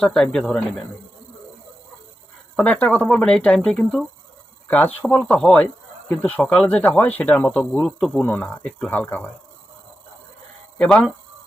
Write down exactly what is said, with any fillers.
টাইমটা ধরে নেবেন। তবে একটা কথা বলবেন, এই টাইমটাই কিন্তু কাজ সফলতা হয়, কিন্তু সকালে যেটা হয় সেটার মতো গুরুত্বপূর্ণ না, একটু হালকা হয়। এবং